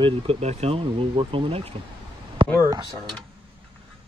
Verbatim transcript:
Ready to put back on, and we'll work on the next one. Works.